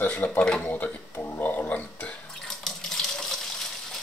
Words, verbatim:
Tässä pari muutakin pulloa olla nyt